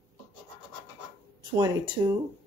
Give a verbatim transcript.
twenty-two,